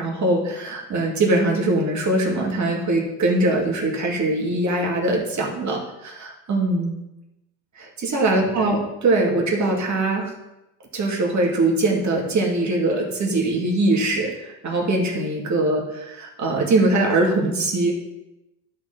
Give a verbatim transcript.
然后，嗯，基本上就是我们说什么，他会跟着就是开始咿咿呀呀地讲了。嗯，接下来的话对，我知道他就是会逐渐地建立这个自己的一个意识，然后变成一个呃，进入他的儿童期。